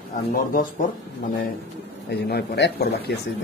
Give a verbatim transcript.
আর মোর দশ পর মানে এই যে নয় পর এক পর বাকি আছে।